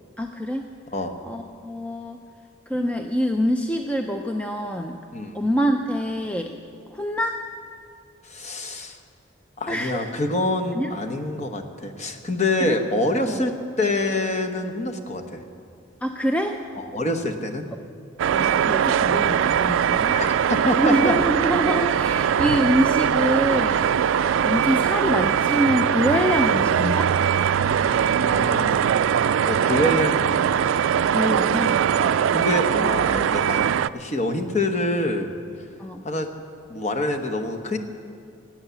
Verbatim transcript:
아, 그래? 어, 어, 어, 그러면 이 음식을 먹으면 음. 엄마한테 혼나? 아니야, 그건 아니야? 아닌 것 같아. 근데 그래? 어. 어렸을 때는 혼났을 것 같아. 아, 그래? 어, 어렸을 때는? 어렸을 때 어떻게 어렸는데? 잠시만. 이 음식은 엄청 살이 많이 찌는 고열량 음식인가? 어, 고열량, 고열량이야? 그게, 아, 내가, 씨, 너 힌트를 어. 하나 뭐 마련했는데 너무 큰